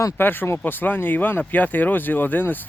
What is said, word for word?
В першому посланні Івана, п'ятий розділ, одинадцятий